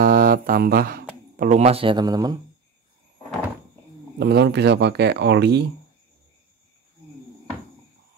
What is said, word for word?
tambah pelumas ya teman-teman. Teman-teman bisa pakai oli